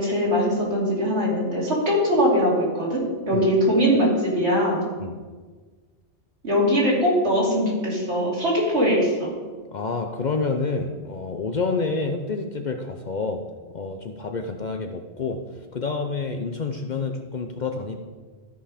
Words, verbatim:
제일 맛있었던 집이 하나 있는데 석경초밥이라고 있거든? 음. 여기 도민 맛집이야. 음. 여기를 꼭 넣었으면 좋겠어. 서귀포에 있어. 아, 그러면은 어, 오전에 흑돼지집을 가서 어, 좀 밥을 간단하게 먹고 그 다음에 인천 주변을 조금 돌아다니